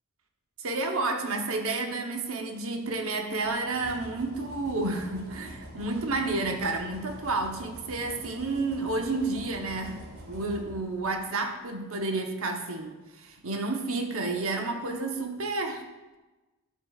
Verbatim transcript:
Seria ótimo. Essa ideia do M S N de tremer a tela era muito, muito maneira, cara, muito atual. Tinha que ser assim hoje em dia, né? O, o WhatsApp poderia ficar assim. E não fica. E era uma coisa super